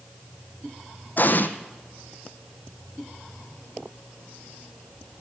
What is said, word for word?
(no speech)